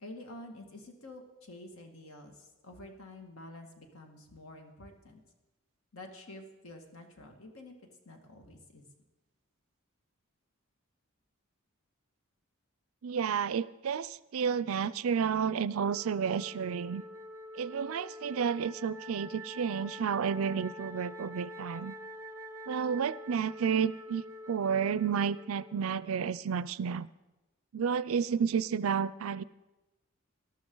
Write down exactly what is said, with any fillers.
Early on, it's easy to chase ideals. Over time, balance becomes more important. That shift feels natural, even if it's not always easy. Yeah, it does feel natural and also reassuring. It reminds me that it's okay to change how I relate to work over time. Well, what mattered before might not matter as much now. Growth isn't just about adding